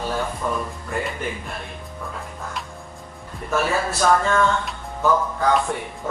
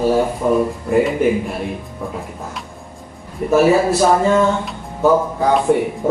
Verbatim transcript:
level branding dari produk kita. Kita lihat misalnya Top Cafe.